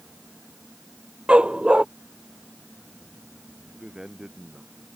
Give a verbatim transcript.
Gewendet